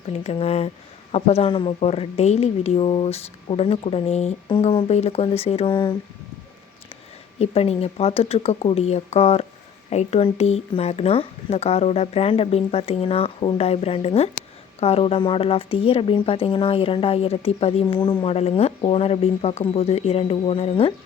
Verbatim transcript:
பண்ணிக்கோங்க. அப்போ தான் நம்ம போடுற டெய்லி வீடியோஸ் உடனுக்குடனே உங்கள் மொபைலுக்கு வந்து சேரும். இப்போ நீங்கள் பார்த்துட்ருக்கக்கூடிய கார் ஐ டுவெண்ட்டி மேக்னா. இந்த காரோட பிராண்ட் அப்படின்னு பார்த்தீங்கன்னா ஹூண்டாய் பிராண்டுங்க. காரோட மாடல் ஆஃப் தி இயர் அப்படின்னு பார்த்தீங்கன்னா இரண்டாயிரத்தி பதிமூணு மாடலுங்க. ஓனர் அப்படின்னு பார்க்கும்போது இரண்டு ஓனருங்க.